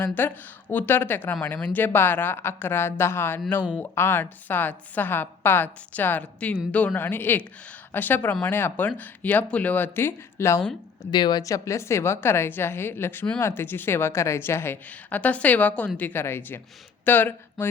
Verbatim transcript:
नंतर उतरत्या क्रमाने म्हणजे बारा, अकरा, दहा, नऊ, आठ, सात, सहा, पाच, चार, तीन, दोन आणि एक अशाप्रमाणे आपण या फुलवाती लावून देवाची आपल्या सेवा करायची आहे, लक्ष्मी मातेची सेवा करायची आहे. आता सेवा कोणती करायची तर